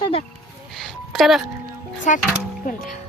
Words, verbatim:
Tada. Sekarang. Satu.